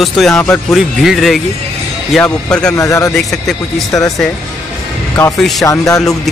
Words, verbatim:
दोस्तों यहाँ पर पूरी भीड़ रहेगी। ये आप ऊपर का नज़ारा देख सकते हैं, कुछ इस तरह से है। काफ़ी शानदार लुक